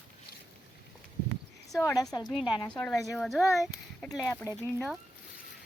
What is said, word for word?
છોડ અસલ ભીંડાના છોડવા જેવો જ હોય એટલે આપણે ભીંડો